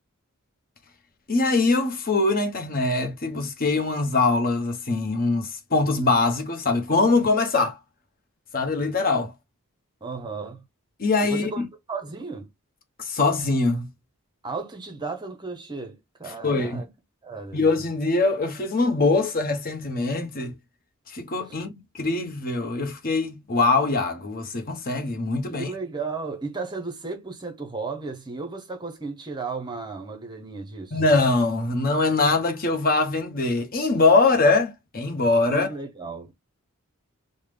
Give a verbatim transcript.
E aí eu fui na internet, busquei umas aulas, assim, uns pontos básicos, sabe? Como começar, sabe? Literal. Aham. E E você aí, começou sozinho? sozinho, Autodidata do crochê. foi. Caraca, E cara. hoje em dia eu fiz uma bolsa recentemente que ficou incrível. Eu fiquei, uau, Iago, você consegue muito Que bem. legal. E tá sendo cem por cento hobby, assim, ou você tá conseguindo tirar uma, uma graninha disso? Não, não é nada que eu vá vender. Embora, Que embora legal.